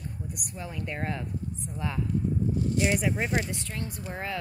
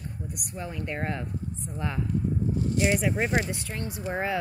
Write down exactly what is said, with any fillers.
with the swelling thereof. Selah. There is a river, the streams whereof